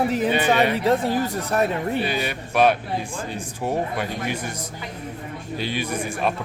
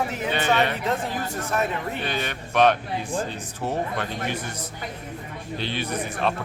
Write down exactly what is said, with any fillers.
On the inside, yeah, yeah. he doesn't use his height and reach. Yeah, yeah, but he's he's tall, but he uses he uses his upper